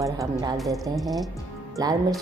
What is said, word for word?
और हम डाल देते हैं लाल मिर्च